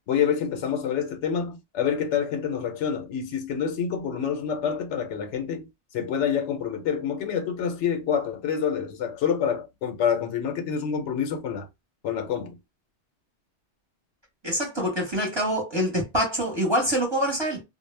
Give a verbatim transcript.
Voy a ver si empezamos a ver este tema, a ver qué tal la gente nos reacciona. Y si es que no es cinco, por lo menos una parte para que la gente se pueda ya comprometer. Como que, mira, tú transfiere cuatro, tres dólares, o sea, solo para, para confirmar que tienes un compromiso con la, con la compra. Exacto, porque al fin y al cabo el despacho igual se lo cobras a él.